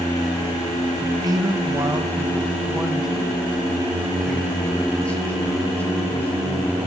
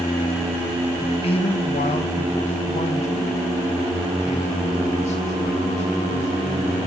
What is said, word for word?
Even while in deployment, the units were equipped with only